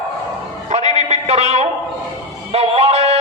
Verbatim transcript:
Pag-inipit ka rin,